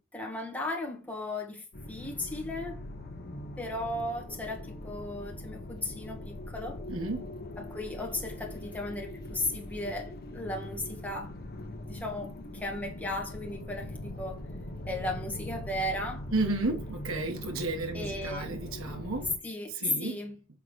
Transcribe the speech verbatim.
Tramandare un po' difficile, però c'era tipo c'è mio cugino piccolo, Mh-mh. a cui ho cercato di tramandare il più possibile la musica, diciamo, che a me piace, quindi quella che dico è la musica vera. Mh-mh. Okay, il tuo genere musicale, Ehm, diciamo. sì, Sì. sì.